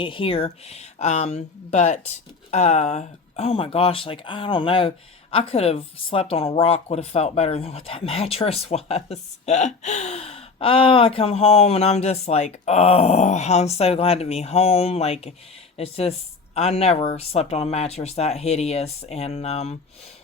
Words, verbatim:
here. Um, but, uh, oh my gosh, like, I don't know. I could have slept on a rock, would have felt better than what that mattress was. Oh, I come home and I'm just like, oh, I'm so glad to be home. Like, it's just, I never slept on a mattress that hideous. And, um,